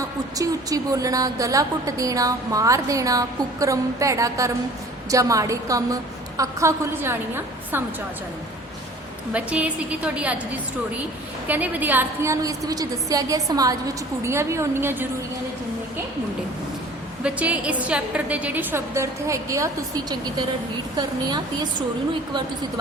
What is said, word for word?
ਉੱਚੀ ਉੱਚੀ ਬੋਲਣਾ, ਗਲਾ ਘੁੱਟ ਦੇਣਾ, ਮਾਰ ਦੇਣਾ, ਕੁਕਰਮ, ਭੈੜਾ ਕਰਮ ਜਾਂ ਮਾੜੇ ਕੰਮ, ਅੱਖਾਂ ਖੁੱਲ੍ਹ ਜਾਣੀਆਂ, ਸਮਝ ਆ ਜਾਣੀ। ਬੱਚੇ ਇਹ ਸੀਗੀ ਤੁਹਾਡੀ ਅੱਜ ਦੀ ਸਟੋਰੀ। ਕਹਿੰਦੇ ਵਿਦਿਆਰਥੀਆਂ ਨੂੰ ਇਸ ਵਿੱਚ ਦੱਸਿਆ ਗਿਆ ਸਮਾਜ ਵਿੱਚ ਕੁੜੀਆਂ ਵੀ ਓਨੀਆਂ ਜ਼ਰੂਰੀਆਂ ਨੇ ਜਿੰਨੇ ਕਿ ਮੁੰਡੇ। ਬੱਚੇ ਇਸ ਚੈਪਟਰ ਦੇ ਜਿਹੜੇ ਸ਼ਬਦ ਅਰਥ ਹੈਗੇ ਆ ਤੁਸੀਂ ਚੰਗੀ ਤਰ੍ਹਾਂ ਰੀਡ ਕਰਨੇ ਆ ਤੇ ਇਹ ਸਟੋਰੀ ਨੂੰ ਇੱਕ ਵਾਰ ਤੁਸੀਂ